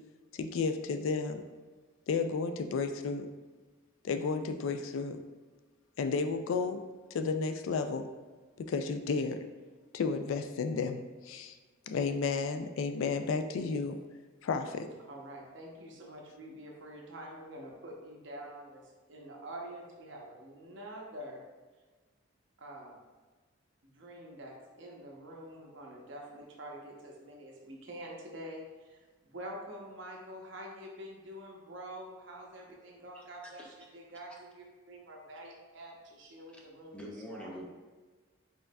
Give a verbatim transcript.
to give to them, they're going to break through. They're going to break through. And they will go to the next level because you dared to invest in them. Amen. Amen. Back to you, Prophet. All right. Thank you so much, Rebia, for your time. We're going to put you down in this in the audience. We have another uh, dream that's in the room. We're going to definitely try to get to as many as we can today. Welcome, Michael. How you been doing, bro? How's everything going? God bless you. Did God give you a dream or value add to share with the room Good this morning. morning? Good